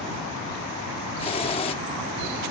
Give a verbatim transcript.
(no speech)